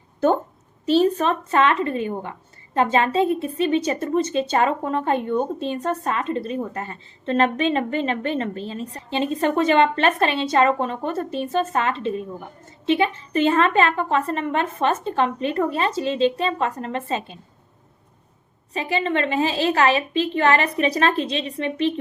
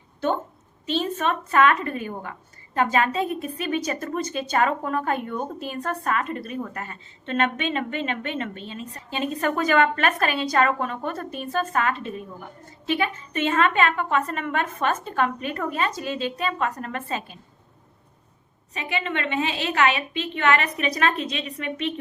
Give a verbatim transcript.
तो तीन सौ साठ डिग्री होगा। तो आप जानते हैं कि किसी भी चतुर्भुज के चारों कोनों का योग तीन सौ साठ डिग्री होता है। तो नब्बे नब्बे नब्बे नब्बे यानी यानी कि सबको जब आप प्लस करेंगे चारों कोनों को तो तीन सौ साठ डिग्री होगा। ठीक है, तो यहाँ पे आपका क्वेश्चन नंबर फर्स्ट कंप्लीट हो गया है। चलिए देखते हैं question number second. Second number में है एक आयत पी क्यू आर एस की रचना कीजिए जिसमें पी